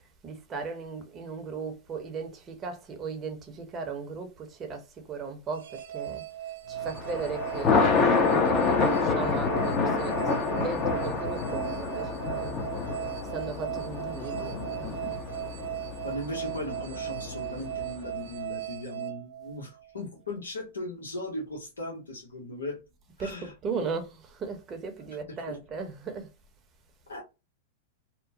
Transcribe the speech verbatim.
di stare in, in un gruppo, identificarsi o identificare un gruppo ci rassicura un po', perché ci fa credere che conosciamo anche le persone che sono dentro nel gruppo, invece stanno fatti di individui. Quando invece poi non conosciamo assolutamente nulla di nulla, viviamo un, un concetto illusorio costante, secondo me. Per fortuna, così è più divertente.